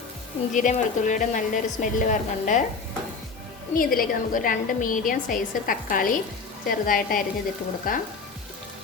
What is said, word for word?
ഇഞ്ചിയുടെയും വെളുത്തുള്ളിയുടെ നല്ലൊരു സ്മെല്ല് വരുന്നുണ്ട്. ഇനി ഇതിലേക്ക് നമുക്ക് രണ്ട് മീഡിയം സൈസ് തക്കാളി ചെറുതായിട്ട് അരിഞ്ഞിട്ട് കൊടുക്കാം.